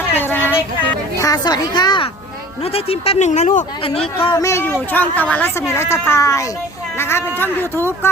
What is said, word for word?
ค่ะสวัสดีค่ะน้องเทจิมแป๊บหนึ่งนะลูกอันนี้ก็แม่อยู่ช่องตะวันรัศมีไลฟ์สไตล์นะคะเป็นช่อง ยูทูบ ก็